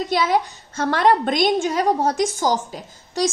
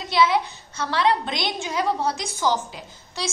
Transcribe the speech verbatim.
क्या है, हमारा ब्रेन जो है वो बहुत ही सॉफ्ट है, तो